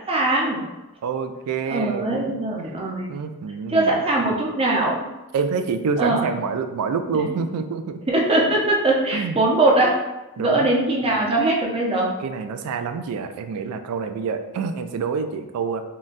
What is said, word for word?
Sàng. Ok. Trời trời ơi, Ừ, chưa sẵn sàng một chút nào. em thấy chị chưa sẵn Ờ. sàng mọi lúc mọi lúc luôn. Bốn một ạ. Gỡ Đúng, đến khi nào cho hết được bây giờ? cái này nó xa lắm chị ạ. Em nghĩ là câu này bây giờ em sẽ đối với chị câu